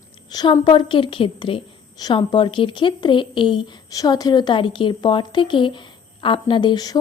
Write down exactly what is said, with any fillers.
সম্পর্কের ক্ষেত্রে সম্পর্কের ক্ষেত্রে এই সতেরো তারিখের পর থেকে আপনাদের